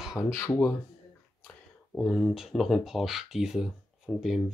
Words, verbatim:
Handschuhe und noch ein paar Stiefel von B M W.